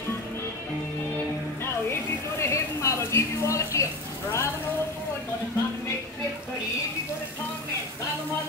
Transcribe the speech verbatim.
Now, if you go to heaven, I will give you all a gift. Driving old boy, going to condemnate the fifth, but if you go to torment, drive them all